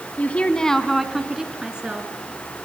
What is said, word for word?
You hear now how I contradict myself.